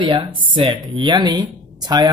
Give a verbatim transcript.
या सेट यानी छाया